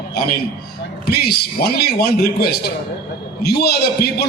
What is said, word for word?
I mean, please, only one request. You are the people